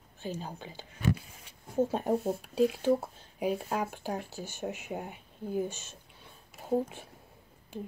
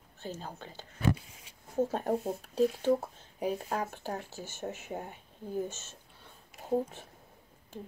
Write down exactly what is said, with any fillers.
geen hoofdletters. Volg mij ook op TikTok. Heet ik apenstaartjes Sascha Jus Goed.